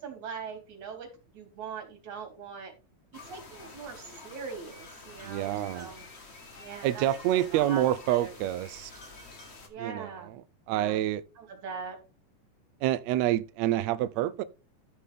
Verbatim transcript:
some life, you know what you want, you don't want. You take things more serious, you know? Yeah. So, yeah, I that makes definitely a feel lot more of sense. focused, you Yeah. know. Yeah. I I love that. and and I and I have a purpose.